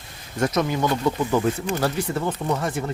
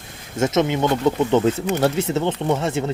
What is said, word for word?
За що мені моноблок подобається? Ну, на двісті дев'яностому газі вони